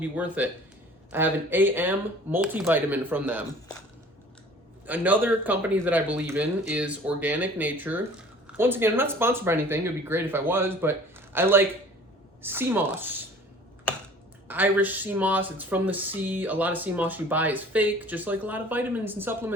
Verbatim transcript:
be worth it. I have an A M multivitamin from them. Another company that I believe in is Organic Nature. Once again, I'm not sponsored by anything. It would be great if I was, but I like sea moss. Irish sea moss. It's from the sea. A lot of sea moss you buy is fake, just like a lot of vitamins and supplements.